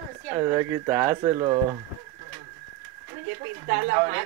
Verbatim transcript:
Hay que quitárselo. Hay que pintar la mano.